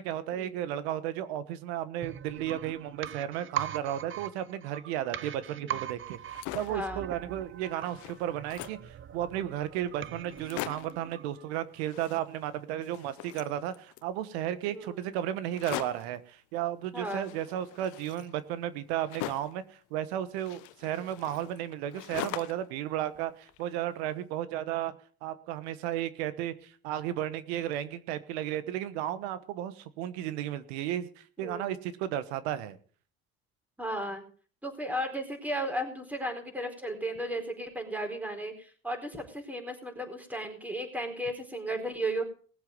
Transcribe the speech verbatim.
क्या होता है, एक लड़का होता है जो ऑफिस में अपने दिल्ली या कहीं मुंबई शहर में काम कर रहा होता है, तो उसे अपने घर की याद आती है बचपन की फोटो देख के। तब वो इसको हाँ गाने को ये गाना उसके ऊपर बनाया कि वो अपने घर के बचपन में जो जो काम करता, अपने दोस्तों के साथ खेलता था, अपने माता पिता के जो मस्ती करता था, अब वो शहर के एक छोटे से कमरे में नहीं कर पा रहा है। या अब जो हाँ जैसा उसका जीवन बचपन में बीता अपने गाँव में, वैसा उसे शहर में माहौल में नहीं मिल रहा, क्योंकि शहर में बहुत ज्यादा भीड़ भड़ाका, बहुत ज्यादा ट्रैफिक, बहुत ज्यादा आपका हमेशा एक कहते आगे बढ़ने की एक रैंकिंग टाइप की लगी रहती है, लेकिन गांव में आपको बहुत सुकून की जिंदगी मिलती है। ये ये गाना इस चीज को दर्शाता है। हाँ। तो फिर और जैसे कि अब हम दूसरे गानों की तरफ चलते हैं, तो जैसे कि पंजाबी गाने, और जो सबसे फेमस मतलब उस टाइम के एक टाइम के ऐसे सिंगर थे यो यो